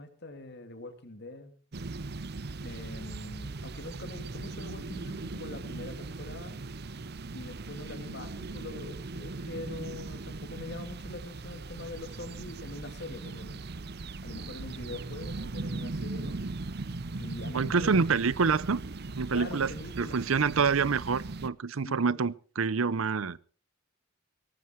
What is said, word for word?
Esta de The Walking Dead, eh, aunque nunca me gustó mucho The Walking Dead por la primera temporada y después no también más, por lo que es que no, tampoco me llama mucho la atención el tema de los zombies en una serie, porque a lo mejor en un videojuego, pero en una serie no. O incluso en películas, ¿no? En películas claro, sí, funcionan todavía mejor porque es un formato un poquillo más